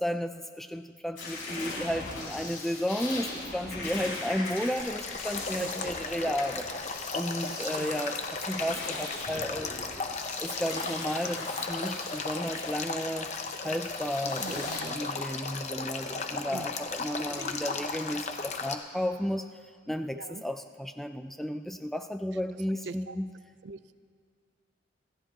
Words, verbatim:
sein, dass es bestimmte Pflanzen gibt, die die halten eine Saison, es gibt Pflanzen, die halten einen Monat und es gibt Pflanzen, die halten mehrere Jahre. Und, äh, ja, Katzenbartgehaft, äh, ist, glaube ich, normal, dass es nicht besonders lange haltbar ist in dem Sinne, dass man da einfach immer mal wieder regelmäßig was nachkaufen muss und dann wächst es auch super schnell. Man muss ja nur 'n bisschen Wasser drüber Richtig, gießen. das ist nämlich